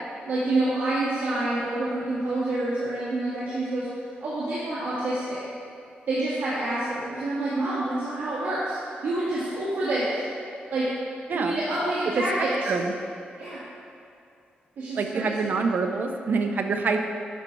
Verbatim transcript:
like, you know, Einstein or different composers or anything like that, she just goes, "Oh, well, they weren't autistic. They just had Asperger's." And I'm like, "Mom, that's not how it works. You went to school for this. Like, you Yeah. need to update the It's a package." spectrum. Yeah. It's just Like, you have your crazy. nonverbals, and then you have your hyper